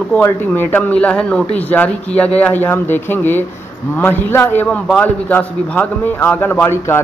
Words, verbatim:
को अल्टीमेटम मिला है, नोटिस जारी किया गया है। यह हम देखेंगे महिला एवं बाल विकास विभाग में आंगनबाड़ी कार्य